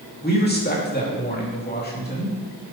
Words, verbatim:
We respect that warning of Washington.